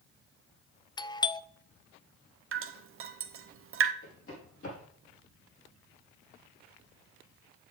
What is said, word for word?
(no speech)